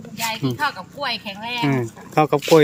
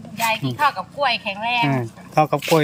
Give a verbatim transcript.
ยายกินข้าวกับกล้วยแข็งแรงข้าวกับกล้วย